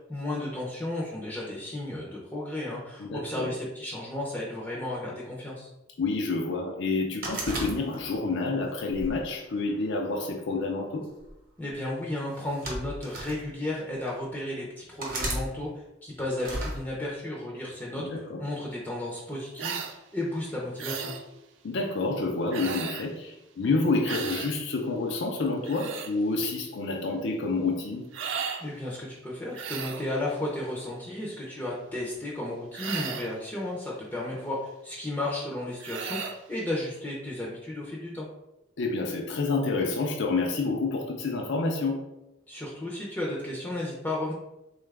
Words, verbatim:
Moins de tensions sont déjà des signes de progrès, hein. Observer D'accord. ces petits changements, ça aide vraiment à garder confiance. Oui, je vois. Et tu penses que tenir un journal après les matchs peut aider à voir ses progrès mentaux? Eh bien oui, hein, prendre de notes régulières aide à repérer les petits progrès mentaux qui passent d'habitude inaperçus. Relire ces notes D'accord. montre des tendances positives et booste la motivation. D'accord, je vois, oui, en effet. Mieux vaut écrire juste ce qu'on ressent selon toi ou aussi ce qu'on a tenté comme routine? Eh bien, ce que tu peux faire, tu peux noter à la fois tes ressentis et ce que tu as testé comme routine ou réaction, hein. Ça te permet de voir ce qui marche selon les situations et d'ajuster tes habitudes au fil du temps. Eh bien, c'est très intéressant. Je te remercie beaucoup pour toutes ces informations. Surtout, si tu as d'autres questions, n'hésite pas à revenir.